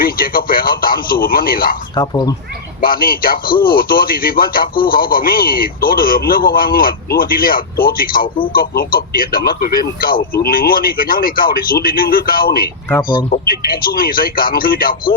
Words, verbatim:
วิ่งเจ็ดก็แปดเอาตามสูตรมันนี่แหละครับผมบ้านนี้จับคู่ตัวที่ที่ว่าจับคู่เขาก็มีตัวเดิมเนื่องเพราะว่างวดงวดที่แล้วตัวที่เขาคู่กับหกกับเจ็ดแต่มันเป็นเก้าศูนย์หนึ่งงวดนี้ก็ยังได้เก้าได้ศูนย์ได้หนึ่งคือเก้านี่ครับผมผมจะจับซุ้มนี่ใส่กันคือจับคู่